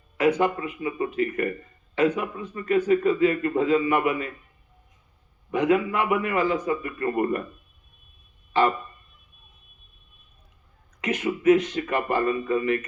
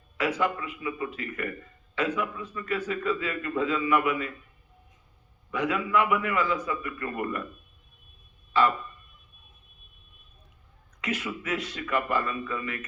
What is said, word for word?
ऐसा प्रश्न तो ठीक है, ऐसा प्रश्न कैसे कर दिया कि भजन ना बने? भजन ना बने वाला शब्द क्यों बोला? आप किस उद्देश्य का पालन करने के